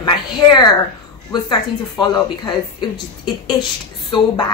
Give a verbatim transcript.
My hair was starting to fall out because it just it itched so bad.